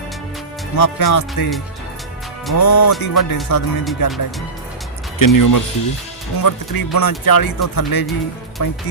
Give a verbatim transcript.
ਮਾਪਿਆਂ ਵਾਸਤੇ ਬਹੁਤ ਹੀ ਵੱਡੇ ਸਦਮੇ ਦੀ ਗੱਲ ਹੈ ਜੀ। ਕਿੰਨੀ ਉਮਰ ਸੀ ਜੀ? ਉਮਰ ਤਕਰੀਬਨ ਚਾਲੀ ਤੋਂ ਥੱਲੇ ਜੀ, ਪੈਂਤੀ